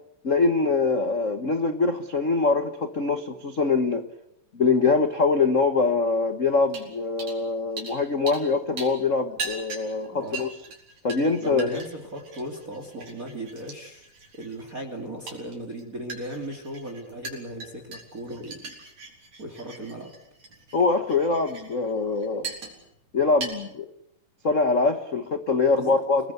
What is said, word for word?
لان آه، بنسبه كبيره خسرانين معركه خط النص، خصوصا ان بلينجهام اتحول ان هو بقى بيلعب آه، مهاجم وهمي اكتر ما هو بيلعب آه، خط نص، فبينسى. لما ينزل خط وسط اصلا ما بيبقاش الحاجه اللي ناقصه ريال مدريد. بلينجهام مش هو اللعيب اللي هيمسك لك كوره وي- ويحرك الملعب. هو اخره يلعب آه، يلعب صانع العاب في الخطه اللي هي اربعة اربعة